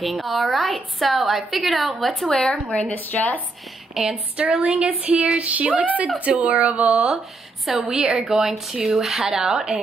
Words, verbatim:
Alright, so I figured out what to wear. I'm wearing this dress, and Sterling is here. She looks adorable. So we are going to head out and